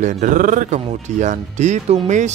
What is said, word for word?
blender, kemudian ditumis